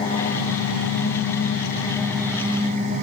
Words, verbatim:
(no speech)